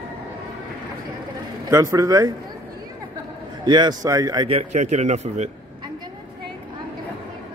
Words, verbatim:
Done for today? Yes, I, I get, can't get enough of it.